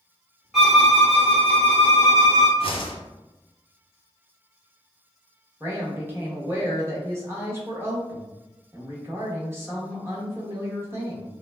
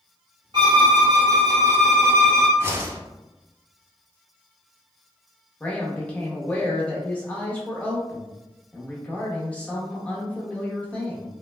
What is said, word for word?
Graham became aware that his eyes were open and regarding some unfamiliar thing.